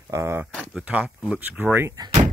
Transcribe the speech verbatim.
Uh, the top looks great.